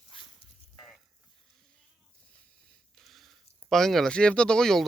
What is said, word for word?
Bakın kardeş, evde de o yolda